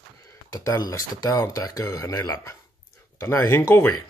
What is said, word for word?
Että tällaista tää on tää köyhän elämä. Mutta näihin kuviin.